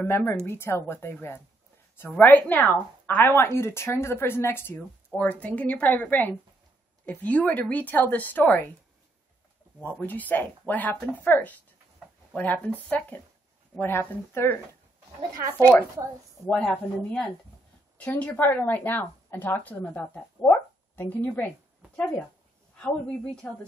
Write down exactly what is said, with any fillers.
remember and retell what they read. So right now, I want you to turn to the person next to you, or think in your private brain, if you were to retell this story, what would you say? What happened first? What happened second? What happened third? What happened fourth? First? What happened in the end? Turn to your partner right now and talk to them about that. Or think in your brain, Tevya, how would we retell this